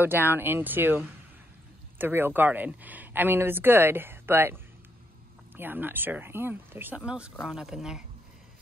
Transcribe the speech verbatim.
go down into the real garden. I mean, it was good, but yeah, I'm not sure. And there's something else growing up in there.